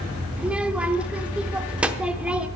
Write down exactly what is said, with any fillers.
No one because he got so late.